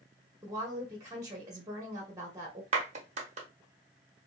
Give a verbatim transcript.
The Guadalupe country is burning up about that.